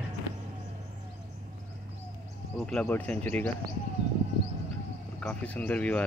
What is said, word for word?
Okhla bird sanctuary का, काफ़ी सुंदर व्यू आ रहा है।